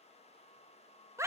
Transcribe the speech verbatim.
(no speech)